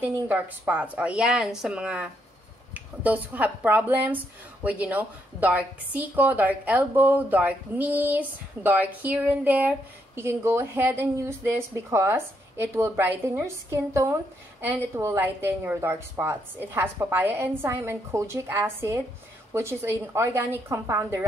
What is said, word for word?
lightening dark spots. O, yan, sa mga those who have problems with, you know, dark siko, dark elbow, dark knees, dark here and there, you can go ahead and use this because it will brighten your skin tone and it will lighten your dark spots. It has papaya enzyme and kojic acid, which is an organic compound